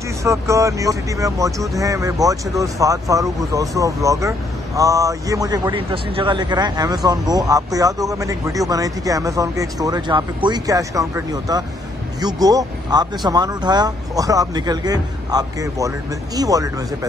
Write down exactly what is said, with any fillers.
इस वक्त New York city में मौजूद हैं मेरे बहुत अच्छे दोस्त Fahd Farooq, who is also a vlogger. ये मुझे एक बड़ी इंटरेस्टिंग जगह लेकर आए, अमेजॉन गो। आपको याद होगा मैंने एक वीडियो बनाई थी कि अमेजॉन का एक स्टोर है जहाँ पे कोई कैश काउंटर नहीं होता। यू गो, आपने सामान उठाया और आप निकल के आपके वॉलेट में, ई वॉलेट में से